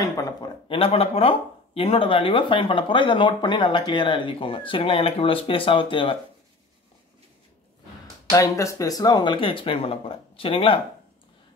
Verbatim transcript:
Find பண்ண போகிறேன். என்ன பண்ண போகிறோம்? என்னோட வேல்யூவை ஃபைண்ட் பண்ண போகிறோம். இதை நோட் பண்ணி நல்லா கிளியராக எழுதிக்கோங்க. சரிங்களா? எனக்கு இவ்வளோ ஸ்பேஸாக தேவை. நான் இந்த ஸ்பேஸில் உங்களுக்கு எக்ஸ்பிளைன் பண்ண போகிறேன். சரிங்களா?